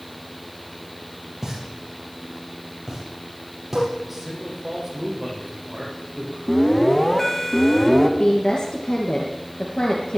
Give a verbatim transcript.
Simple false move button are being thus dependent, the planet can